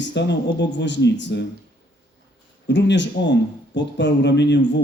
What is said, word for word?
stanął obok woźnicy. Również on podparł ramieniem wóz.